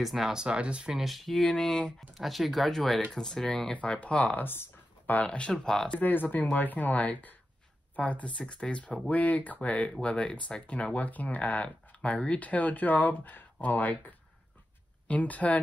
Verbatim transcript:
now. So I just finished uni, actually graduated considering if I pass, but I should pass. These days I've been working like five to six days per week, where whether it's like, you know, working at my retail job or like intern